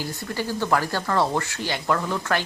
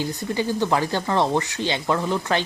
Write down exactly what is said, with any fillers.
এই রেসিপিটা কিন্তু বাড়িতে আপনারা অবশ্যই একবার হলেও ট্রাই